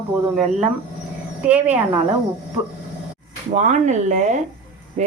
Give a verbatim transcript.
போதும். வெல்லம், தேவையான அளவு உப்பு. வாணல்ல